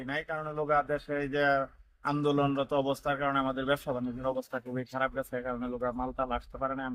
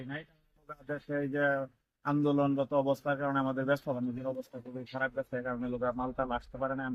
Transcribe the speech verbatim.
নাই, কারণ লোক দেশে যে আন্দোলনরত অবস্থার কারণে আমাদের ব্যবসা বাণিজ্যের অবস্থা খুবই খারাপ গেছে, কারণে লোক মালটাল আসতে পারে না।